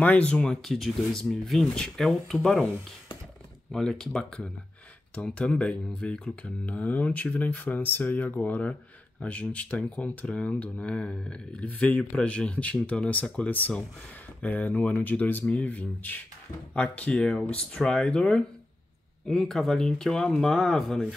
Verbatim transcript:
Mais um aqui de dois mil e vinte é o Tubaronk. Olha que bacana. Então, também, um veículo que eu não tive na infância e agora a gente está encontrando, né? Ele veio pra gente, então, nessa coleção é, no ano de dois mil e vinte. Aqui é o Stridor, um cavalinho que eu amava na infância.